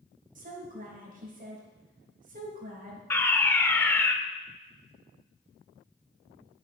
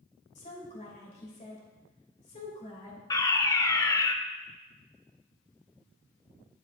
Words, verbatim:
So glad, he said. So glad.